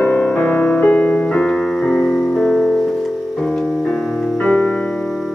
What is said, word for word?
(no speech)